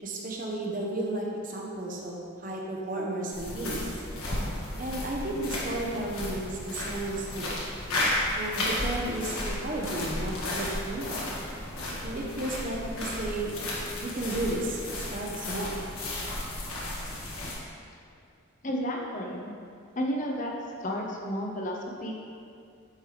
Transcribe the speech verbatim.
especially the real-life examples of high performers and teams. And I think the storytelling makes the songs good. And the band is encouraging and encouraging. And it feels like we say, we can do this, start small. Exactly. And you know that start small philosophy